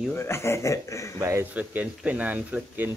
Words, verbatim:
But it's freaking pin and freaking